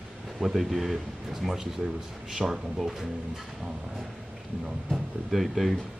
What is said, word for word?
what they did, as much as they was sharp on both ends. Um, you know, they they